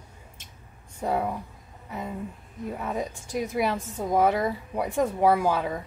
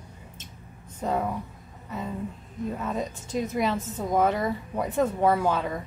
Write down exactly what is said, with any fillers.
So, and you add it to two to three ounces of water. Well, it says warm water.